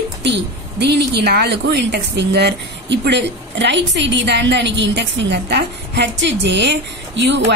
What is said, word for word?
Tea. దీనికి నాలుగు index finger. ఇప్పుడు రైట్ సైడ్ దాని దానికి index finger H J you